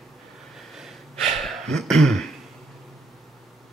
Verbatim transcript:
(no speech)